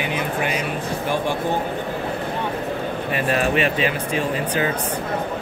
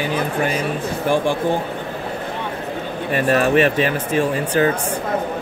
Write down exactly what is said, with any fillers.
Titanium frames, belt buckle, and uh, we have Damasteel inserts.